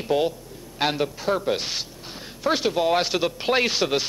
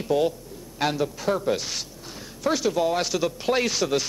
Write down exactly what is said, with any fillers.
people and the purpose. First of all, as to the place of the